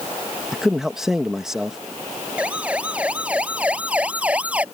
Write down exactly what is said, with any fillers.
I couldn't help saying to myself,